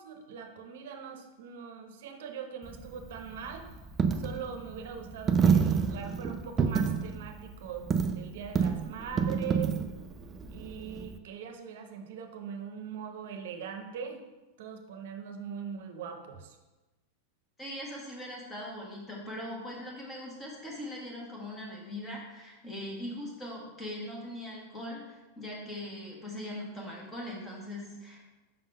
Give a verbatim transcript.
La comida no, no siento yo que no estuvo tan mal, solo me hubiera gustado que el lugar fuera un poco más temático del Día de las Madres y que ella se hubiera sentido como en un modo elegante, todos ponernos muy muy guapos. Sí, eso sí hubiera estado bonito, pero pues lo que me gustó es que sí le dieron como una bebida eh, y justo que no tenía alcohol, ya que pues ella no toma alcohol, entonces